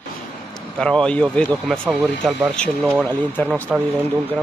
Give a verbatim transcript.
però io vedo come favorita il Barcellona. L'Inter non sta vivendo un gran